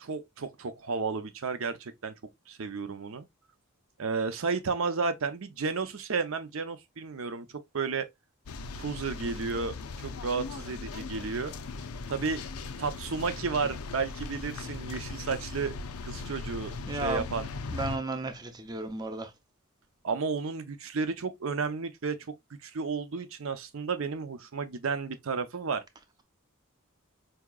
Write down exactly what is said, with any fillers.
Çok çok çok havalı bir çar. Gerçekten çok seviyorum bunu. Ee, Saitama zaten. Bir Genos'u sevmem. Genos bilmiyorum. Çok böyle loser geliyor. Çok rahatsız edici geliyor. Tabi Tatsumaki var. Belki bilirsin, yeşil saçlı kız çocuğu ya, şey yapan. Ben ondan nefret ediyorum bu arada. Ama onun güçleri çok önemli ve çok güçlü olduğu için aslında benim hoşuma giden bir tarafı var.